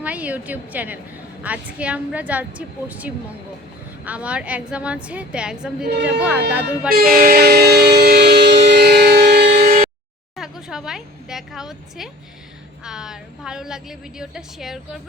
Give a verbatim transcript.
My YouTube channel. আজকে আমরা যাচ্ছি পশ্চিমবঙ্গ। আমার এক্সাম আছে, তো এক্সাম দিতে যাবো আর দাদুর বাড়ি থাকো। সবাই দেখা হচ্ছে, আর ভালো লাগলে ভিডিওটা শেয়ার করবে।